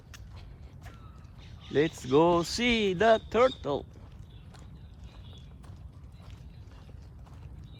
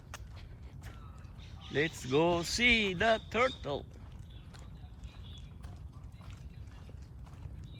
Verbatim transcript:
Let's go see the turtle.